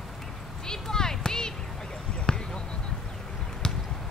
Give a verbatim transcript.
Deep line, deep.